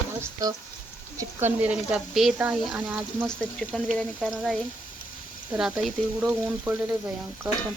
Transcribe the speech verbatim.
मस्त चिकन बिर्याणीचा बेत आहे आणि आज मस्त चिकन बिर्याणी करणार आहे. तर आता इथे एवढं ऊन पडलेलं आहे भयंकर, पण